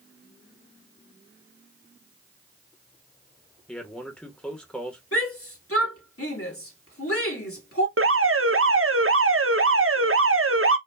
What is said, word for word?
He had one or two close calls. Mister Penis, please pull.